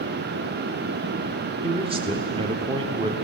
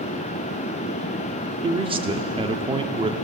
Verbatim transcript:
He reached it at a point with